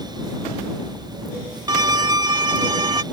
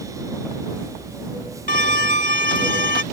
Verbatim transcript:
(no speech)